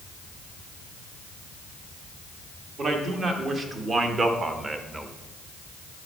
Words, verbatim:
But I do not wish to wind up on that note.